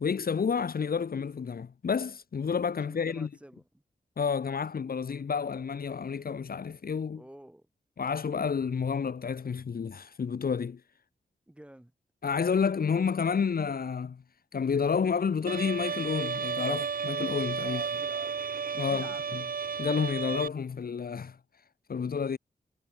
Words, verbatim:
ويكسبوها عشان يقدروا يكملوا في الجامعه. بس البطوله بقى كان فيها ايه؟ ويتسابوا. اه، جامعات من البرازيل بقى والمانيا وامريكا ومش عارف ايه و... اوه. وعاشوا بقى المغامره بتاعتهم في ال- في البطوله دي. جامد. انا عايز اقول لك ان هم كمان آه، كان بيدربهم قبل البطوله دي مايكل اون، لو تعرفه مايكل اون اه تقريبا. اكيد عارف. اكيد اه، عارف. جالهم يدربهم في ال- في البطوله دي.